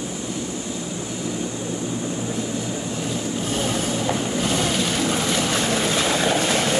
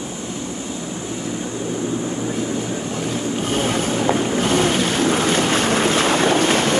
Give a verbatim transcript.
(no speech)